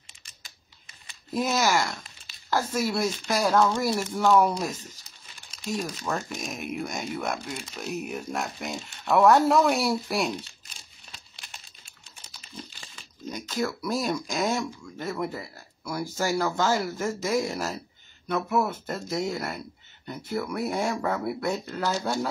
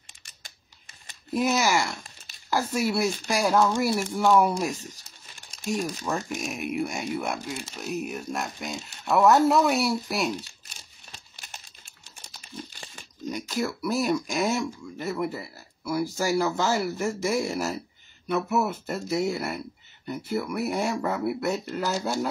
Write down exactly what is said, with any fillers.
Yeah. I see you, Miss Pat. I'm reading this long message. He is working in you, and you are beautiful. He is not finished. Oh, I know he ain't finished. They killed me and Amber. They went there. When you say no violence, that's dead. And no pulse, that's dead. And, and killed me and brought me back to life. I know.